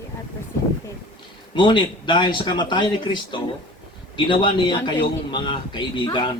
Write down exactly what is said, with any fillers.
Ngunit dahil sa kamatayan ni Kristo, ginawa niya kayong mga kaibigan.